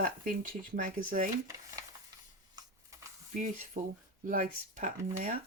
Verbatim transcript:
that vintage magazine. Beautiful lace pattern there.